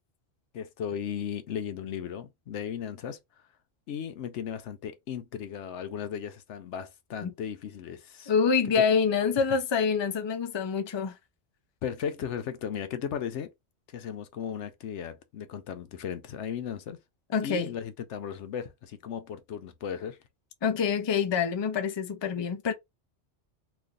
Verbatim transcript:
Estoy leyendo un libro de adivinanzas y me tiene bastante intrigado. Algunas de ellas están bastante difíciles. Uy, ¿Qué de te... adivinanzas, las adivinanzas me gustan mucho. Perfecto, perfecto. Mira, ¿qué te parece si hacemos como una actividad de contarnos diferentes adivinanzas y Ok, las intentamos resolver, así como por turnos puede ser? ok, ok, dale, me parece súper bien.